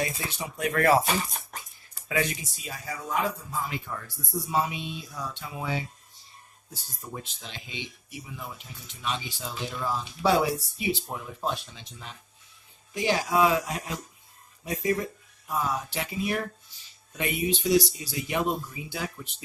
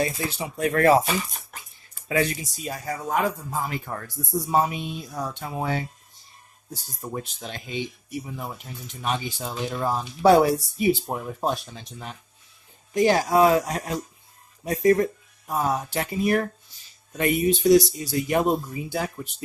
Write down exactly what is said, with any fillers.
They just don't play very often. But as you can see, I have a lot of the mommy cards. This is Mommy uh, Tomoe. This is the witch that I hate, even though it turns into Nagisa later on. By the way, it's huge spoilers. Probably should have mentioned that. But yeah, uh, I, I, my favorite uh, deck in here that I use for this is a yellow-green deck, which